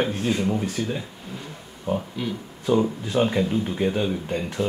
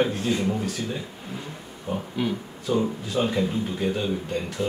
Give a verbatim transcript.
This is a movie, see there? Mm. Oh. Mm. So this one can do together with dental.